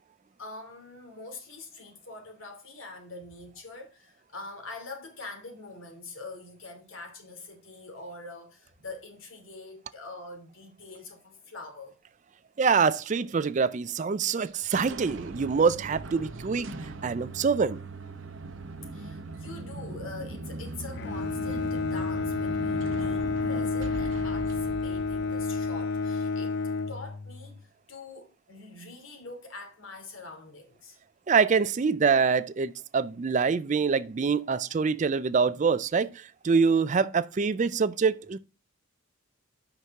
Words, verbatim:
Um, mostly street photography and uh, nature. Um, I love the candid moments uh, you can catch in a city or uh, the intricate uh, details of a flower. Yeah, street photography sounds so exciting. You must have to be quick and observant. You do. Uh, it's it's a constant dance between being present and anticipating the shot. It taught me to re- really look at my surroundings. Yeah, I can see that it's a live being like being a storyteller without words. Like, do you have a favorite subject?